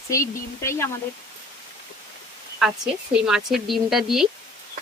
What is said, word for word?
সেই ডিমটাই আমাদের আছে, সেই মাছের ডিমটা দিয়েই